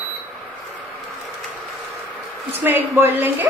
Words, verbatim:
इसमें एक बॉईल लेंगे।